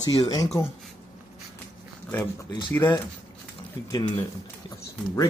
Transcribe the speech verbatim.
See his ankle? You see that? He can. It's rigged.